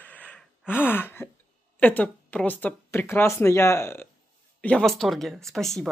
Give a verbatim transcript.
Это просто прекрасно. Я, я в восторге. Спасибо.